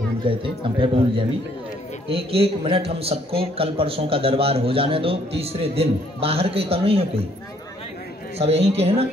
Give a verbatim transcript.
भूल गए थे, हम फिर भूल जाएंगे। एक एक मिनट हम सबको कल परसों का दरबार हो जाने दो। तीसरे दिन बाहर के तो नहीं है कोई, सब यहीं के है ना।